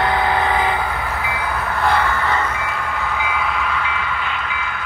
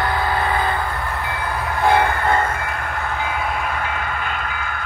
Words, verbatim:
(no speech)